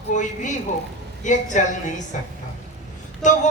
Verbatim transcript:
कोई भी हो ये चल नहीं सकता। तो वो